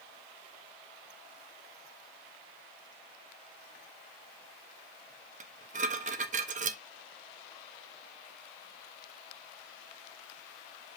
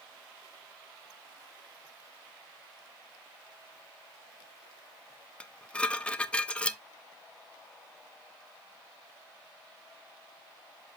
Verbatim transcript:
(no speech)